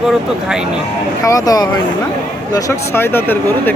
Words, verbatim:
গরু তো খাইনি, খাওয়া দাওয়া হয়নি না দর্শক, ছয় দাঁতের গরু।